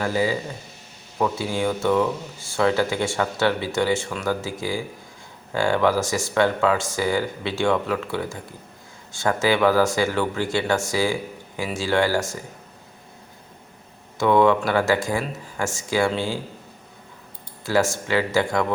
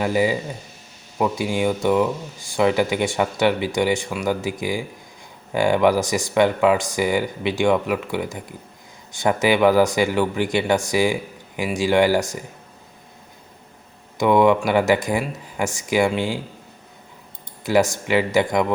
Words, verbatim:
চ্যানেলে প্রতিনিয়ত ছয়টা থেকে সাতটার ভিতরে সন্ধ্যার দিকে বাজাজ স্পেয়ার পার্টসের ভিডিও আপলোড করে থাকি। সাথে বাজাজের লুব্রিকেন্ট আছে, ইঞ্জিন অয়েল আছে। তো আপনারা দেখেন, আজকে আমি ক্লাচ প্লেট দেখাবো।